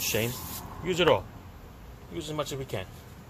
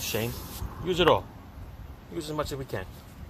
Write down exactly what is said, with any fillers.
Shane, use it all. Use as much as we can.